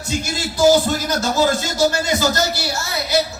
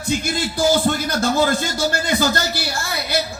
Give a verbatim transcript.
Sikini to suwi na damo resi domene sojai ki ay ek